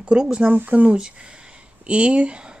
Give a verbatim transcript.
круг замкнуть и